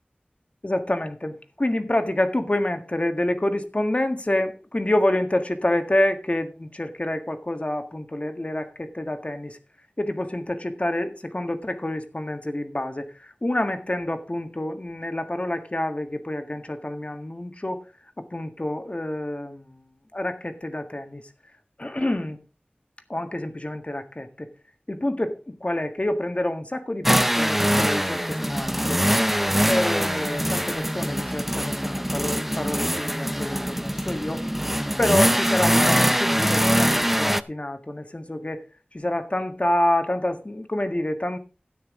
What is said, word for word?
Esattamente. Quindi in pratica tu puoi mettere delle corrispondenze, quindi io voglio intercettare te che cercherai qualcosa, appunto le, le racchette da tennis. Io ti posso intercettare secondo tre corrispondenze di base. Una mettendo appunto nella parola chiave che poi è agganciata al mio annuncio, appunto ehm, racchette da tennis o anche semplicemente racchette. Il punto è qual è? Che io prenderò un sacco di persone che anche, eh, tante persone che pensano siano parole, parole simili a quelle che ho messo io, però ci sarà diciamo, un pubblico raffinato, nel senso che ci sarà tanta, tanta, come dire, tan-